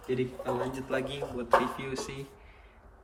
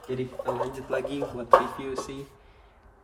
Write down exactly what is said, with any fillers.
Jadi kita lanjut lagi buat review sih